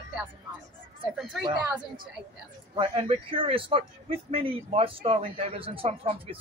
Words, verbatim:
eight thousand miles. So from three thousand wow. to eight thousand. Right, and we're curious, like with many lifestyle endeavours and sometimes with